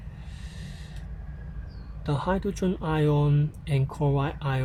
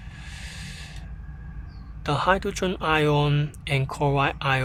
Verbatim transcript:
The hydrogen ion and chloride ion